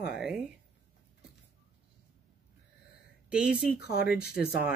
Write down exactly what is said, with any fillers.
by Daisy Cottage Design.